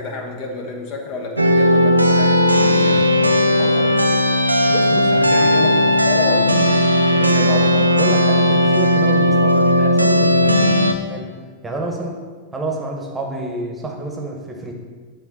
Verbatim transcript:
هعمل جدول للمذاكره ولا تعمل جدول للامتحان؟ بص بص هتعمل يومك بالمسطره ولا مش هيبقى بقول لك حاجه، انت سيبك من المسطره اللي هيحصل لك. يعني انا مثلا انا مثلا عندي صحابي صاحبي مثلا في فريق